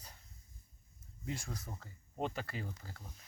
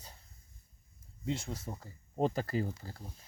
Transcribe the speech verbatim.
більш високий. От такий от приклад.